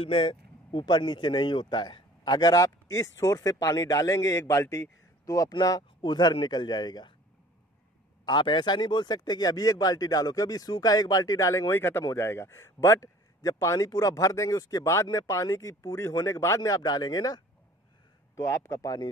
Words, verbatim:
में ऊपर नीचे नहीं होता है। अगर आप इस छोर से पानी डालेंगे एक बाल्टी तो अपना उधर निकल जाएगा। आप ऐसा नहीं बोल सकते कि अभी एक बाल्टी डालो, क्योंकि सूखा एक बाल्टी डालेंगे वही ख़त्म हो जाएगा। बट जब पानी पूरा भर देंगे उसके बाद में पानी की पूरी होने के बाद में आप डालेंगे ना, तो आपका पानी